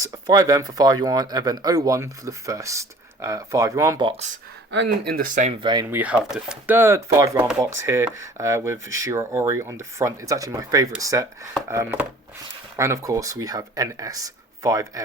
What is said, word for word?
five M for five yuan, and then oh one for the first uh, five yuan box. And in the same vein, we have the third five yuan box here uh, with Shira Ori on the front. It's actually my favourite set. Um, and of course, we have N S five M